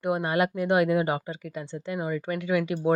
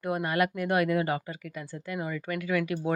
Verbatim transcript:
ನಾಲ್ಕನೇದೋ ಐದನೇದೋ doctor kit ಅನಿಸುತ್ತೆ ನೋಡಿ twenty twenty board